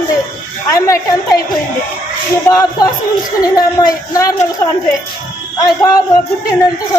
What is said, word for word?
ఆ అమ్మాయి టెన్త్ అయిపోయింది. ఈ బాబు కోసం ఉంచుకునేది అమ్మాయి నార్మల్ కాన్పే. ఆ బాబు పుట్టినంత